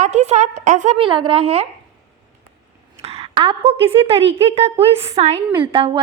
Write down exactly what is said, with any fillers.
साथ ही साथ ऐसा भी लग रहा है आपको किसी तरीके का कोई साइन मिलता हुआ